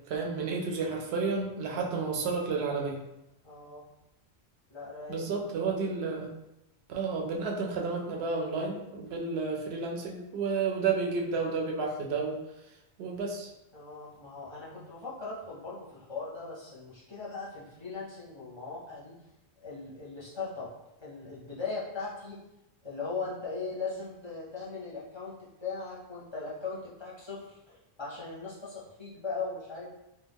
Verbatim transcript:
فاهم، من اي تو زي حرفيا لحد ما اوصلك للعالمية. اه. لا رايق. بالظبط، هو دي ال اه بنقدم خدماتنا بقى اونلاين بالفريلانسنج، و- وده بيجيب ده وده بيبعت لده وبس. اه، ما هو انا كنت بفكر ادخل برضو في الحوار ده، بس المشكله بقى في الفريلانسنج والمواقع دي ال- الستارت اب، ال- البدايه بتاعتي، اللي هو انت ايه لازم ت- تعمل الاكونت بتاعك وانت الاكونت بتاعك صفر عشان الناس تثق فيك بقى ومش عارف.